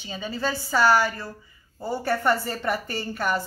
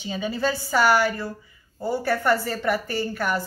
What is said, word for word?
de aniversário, ou quer fazer para ter em casa